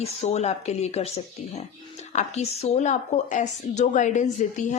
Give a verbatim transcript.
Soul आपके लिए कर सकती है। आपकी सोल आपको ऐस जो गाइडेंस देती है